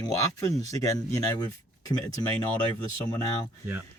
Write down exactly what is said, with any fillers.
what happens. Again, you know, we've committed to Maynard over the summer now. Yeah.